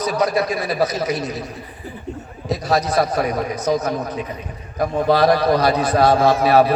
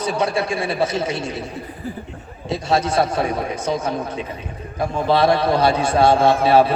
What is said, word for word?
से बढ़ करके मैंने बखील कहीं नहीं देखी। एक हाजी साहब खड़े हुए, सौ का नोट लेकर, मुबारक हो हाजी साहब, आपने